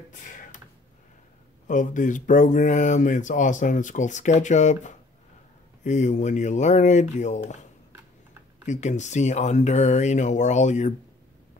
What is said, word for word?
of this program. It's awesome. It's called SketchUp. You, when you learn it, you'll you can see under, you know, where all your